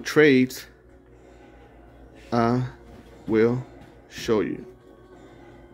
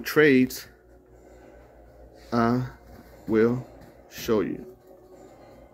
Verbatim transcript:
trades, I will show you.